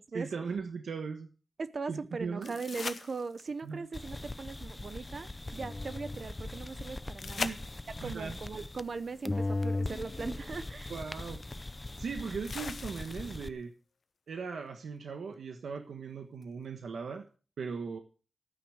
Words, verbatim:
Sí, también he escuchado eso. Estaba súper enojada y le dijo, si no creces y no te pones bonita, ya, te voy a tirar porque no me sirves para nada. Ya como, claro. como, como al mes empezó a florecer la planta. Wow. Sí, porque de hecho he visto memes de... Era así un chavo y estaba comiendo como una ensalada, pero